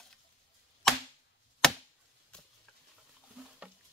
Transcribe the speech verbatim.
(no speech)